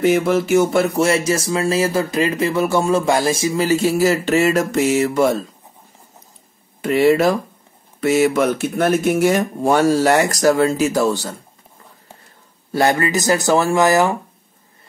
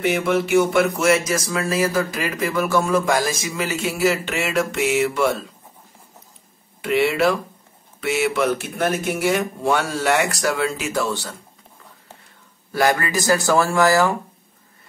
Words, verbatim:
Payable के ऊपर कोई एडजस्टमेंट नहीं है तो ट्रेड पेबल को हम लोग बैलेंस शीट में लिखेंगे ट्रेड पेबल, ट्रेड पेबल कितना लिखेंगे one lakh seventy thousand. Liability set समझ में आया।